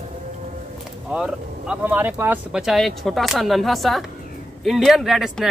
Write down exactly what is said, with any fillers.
और अब हमारे पास बचा एक छोटा सा नन्हा सा इंडियन रेड स्नैक।